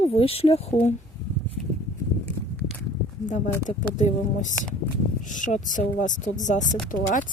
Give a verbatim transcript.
ви шляху. Давайте подивимось, що це у вас тут за ситуація.